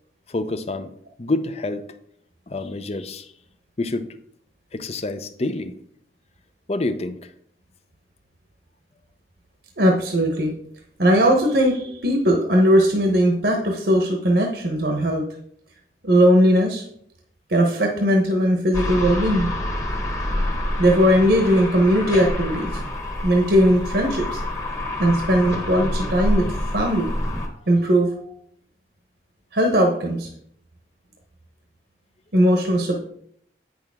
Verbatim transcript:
focus on good health uh, measures. We should exercise daily. What do you think? Absolutely. And I also think people underestimate the impact of social connections on health. Loneliness can affect mental and physical well being. Therefore, engaging in community activities, maintaining friendships, and spending quality time with family improve health outcomes. Emotional support